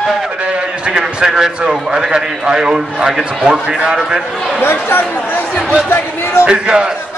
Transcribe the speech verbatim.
Back in the day, I used to give him cigarettes, so I think I need, I owe, I get some morphine out of it. Next time you listen, just take a needle. He's got.